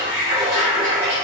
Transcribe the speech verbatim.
(no speech)